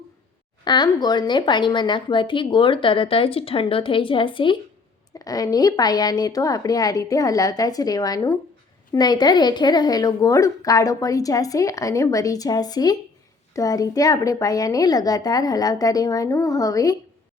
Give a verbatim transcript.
આમ ગોળને પાણીમાં નાખવાથી ગોળ તરત જ ઠંડો થઈ જશે અને પાયાને તો આપણે આ રીતે હલાવતા જ રહેવાનું, નહીંતર હેઠે રહેલો ગોળ કાળો પડી જશે અને બળી જશે। તો આ રીતે આપણે પાયાને લગાતાર હલાવતા રહેવાનું। હવે